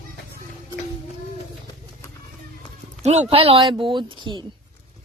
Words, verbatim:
ลูกไผ่ลอยบูขี่